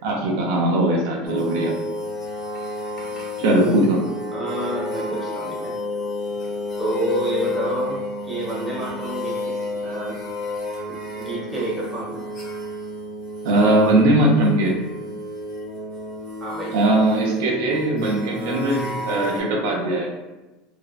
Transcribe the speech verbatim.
आपसे कहाँ होगा वैसा चलो बढ़िया। चलो पूछो। अ, मैं पूछता हूँ ठीक है। तो ये बताओ कि वंदे मातरम गीत किस अ, गीत के लेखक कौन थे? अ, वंदे मातरम के हाँ भाई। अ, इसके थे बंकिम चंद्र अ, चट्टोपाध्याय।